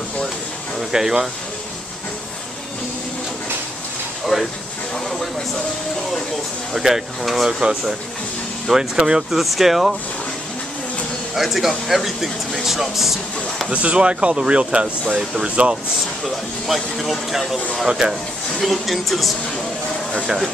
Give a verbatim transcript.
Okay, you want? Wait. I'm gonna weigh myself. Come a little closer. Okay, come a little closer. Dwayne's coming up to the scale. I take off everything to make sure I'm super light. This is what I call the real test, like the results. Super light. Mike, you can hold the camera a little higher. Okay. You can look into the super light. Okay.